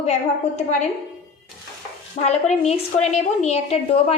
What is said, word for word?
ব্যবহার করতে পারেন। ভালো করে মিক্স করে নেব, নিয়ে একটা ডো